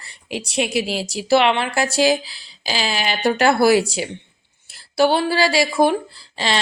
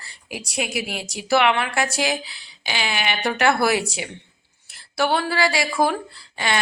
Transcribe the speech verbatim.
এই ছেঁকে নিয়েছি, তো আমার কাছে এতটা হয়েছে। তো বন্ধুরা দেখুন